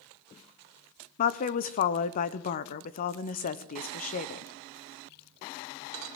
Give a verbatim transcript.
Matvey was followed by the barber with all the necessities for shaving.